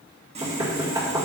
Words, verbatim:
(no speech)